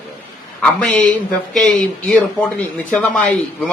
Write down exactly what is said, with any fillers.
അമ്മയെയും ഫെഫ്കയെയും ഈ റിപ്പോർട്ടിൽ നിശിതമായി